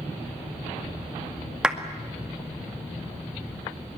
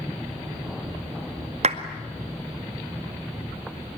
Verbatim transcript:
(no speech)